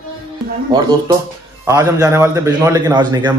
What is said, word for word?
और दोस्तों आज हम जाने वाले थे बिजनौर, लेकिन आज नहीं गए,